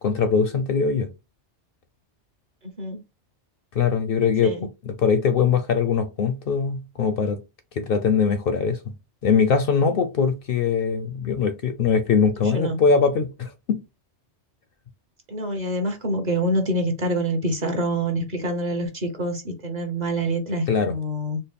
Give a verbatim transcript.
contraproducente, creo yo. Ujú. Claro, yo creo que Sí, po- por ahí te pueden bajar algunos puntos como para que traten de mejorar eso. En mi caso no, pues porque yo no escribo, no voy a escribir nunca más yo no. después a papel. No, y además como que uno tiene que estar con el pizarrón explicándole a los chicos y tener mala letra es Claro, como